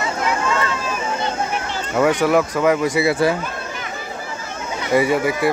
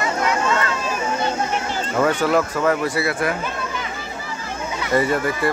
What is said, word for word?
সবাই চলক, সবাই বসে গেছে। এই যে দেখতে